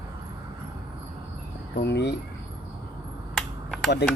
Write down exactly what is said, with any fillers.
ตรงนี้ก็ดึง